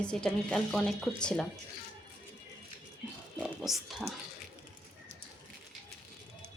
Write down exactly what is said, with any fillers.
সেটা আমি কালকে অনেক খুঁজছিলাম। অবস্থা